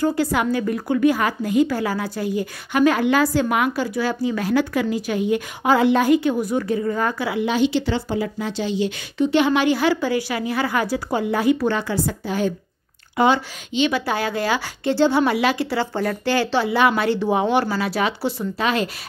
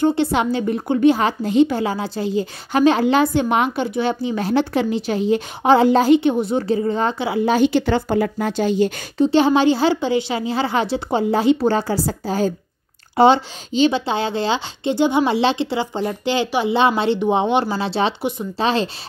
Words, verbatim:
दूसरों के सामने बिल्कुल भी हाथ नहीं फैलाना चाहिए। हमें अल्लाह से मांग कर जो है अपनी मेहनत करनी चाहिए और अल्लाह ही के हुजूर गिड़गिड़ा कर अल्लाह ही की तरफ पलटना चाहिए, क्योंकि हमारी हर परेशानी, हर हाजत को अल्लाह ही पूरा कर सकता है। और ये बताया गया कि जब हम अल्लाह की तरफ पलटते हैं तो अल्लाह हमारी दुआओं और मनाजात को सुनता है।